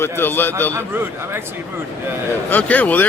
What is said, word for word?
But yeah, the, the, I'm, I'm rude. I'm actually rude. Yeah, yeah. Okay, well there.